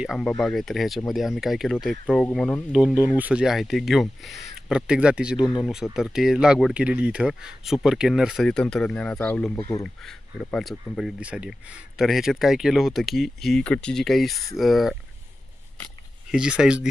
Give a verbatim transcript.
आंबा बाग आहे. तर ह्याच्यामध्ये आम्ही काय केलं होतं, एक प्रयोग म्हणून दोन दोन ऊस जे आहे ते घेऊन प्रत्येक जातीची दोन दोन ऊस तर ते लागवड केलेली इथं सुपर केन नर्सरी तंत्रज्ञानाचा अवलंब करून. इकडं पाचक पण परिट दिसाली. तर ह्याच्यात काय केलं होतं की ही इकडची जी काही ही जी साईज